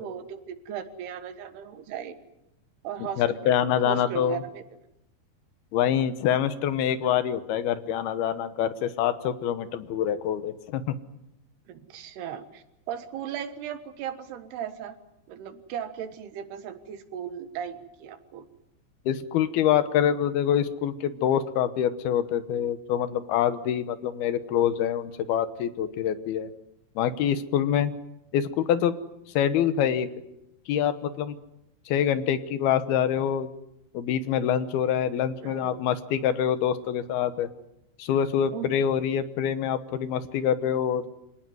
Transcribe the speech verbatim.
हो तो फिर घर पे आना जाना हो जाए, और घर पे हॉस्टल आना जाना हॉस्टल तो वगैरह में तो। वही सेमेस्टर में एक बार ही होता है घर पे आना जाना, घर से सात सौ किलोमीटर दूर है कॉलेज। अच्छा, और स्कूल लाइफ में आपको क्या पसंद था ऐसा, मतलब क्या क्या चीजें पसंद थी स्कूल टाइम की आपको? स्कूल की बात करें तो देखो, स्कूल के दोस्त काफी अच्छे होते थे, जो मतलब आज भी मतलब मेरे क्लोज हैं, उनसे बातचीत होती रहती है। बाकी स्कूल में, स्कूल का जो शेड्यूल था एक, कि आप मतलब छह घंटे की क्लास जा रहे हो, तो बीच में लंच हो रहा है, लंच में आप मस्ती कर रहे हो दोस्तों के साथ, सुबह सुबह प्रे हो रही है, प्रे में आप थोड़ी मस्ती कर रहे हो,